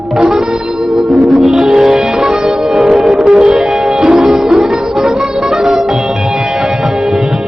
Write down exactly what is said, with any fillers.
(no speech)